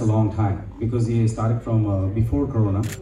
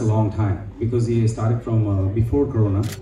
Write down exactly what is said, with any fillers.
a long time because he started from uh, before Corona.